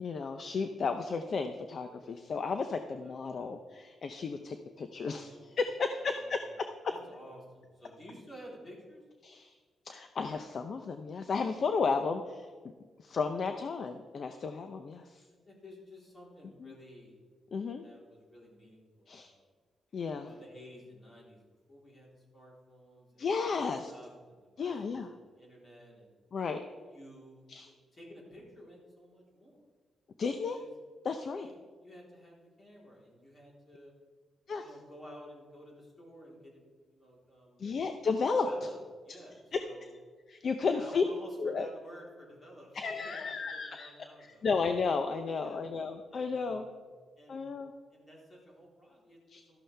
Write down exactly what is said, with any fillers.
You know, she that was her thing, photography, so I was like the model, and she would take the pictures. That's awesome. So, do you still have the pictures? I have some of them, yes. I have a photo album from that time, and I still have 'em, yes. If it's just something Mhm. really Mhm. that was really meaningful, um, Yeah. of the eighties and nineties before we had the smartphones and the Yes! laptops and the Yeah, devices yeah. and the internet, and Right. you uh, taking a picture meant so much more Didn't it? because That's right. you you had to have the camera, and you had to, you know, Yes. go out and go to the store and get it, you know, um, Yeah, developed. developed. Yeah, so You couldn't yeah, I see al almost it. forgot the word for developed. That was such a long time ago. No, I know, I know, Yeah. I know, I know, Um, I and know. and that's such a whole process. You had to put so